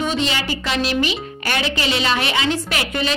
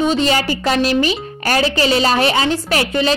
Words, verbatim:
दूध या ठिकाणी मी ऍड केलेलं आहे आणि स्पॅच्युला